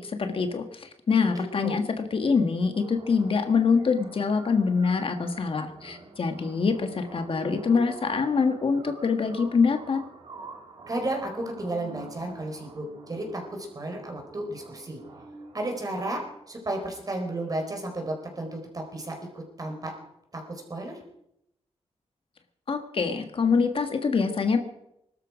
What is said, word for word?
Seperti itu. Nah, pertanyaan seperti ini itu tidak menuntut jawaban benar atau salah. Jadi, peserta baru itu merasa aman untuk berbagi pendapat. Kadang aku ketinggalan bacaan kalau sibuk, jadi takut spoiler waktu diskusi. Ada cara supaya peserta yang belum baca sampai bab tertentu tetap bisa ikut tanpa takut spoiler? Oke, komunitas itu biasanya